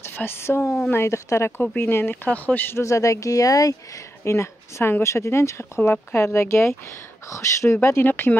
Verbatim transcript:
فسون ای دخترکو بینین اینقدر خوش رو زدگی ای. اینه سنگاشو دیدن چقدر قلاب کردگی خوش روی. بعد اینو قیمت